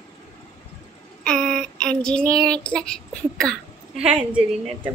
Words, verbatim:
Angelina একটা খোকা। হ্যাঁ, অ্যাঞ্জেলিনা একটা